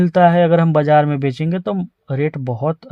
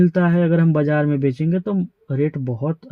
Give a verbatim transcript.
मिलता है, अगर हम बाज़ार में बेचेंगे तो रेट बहुत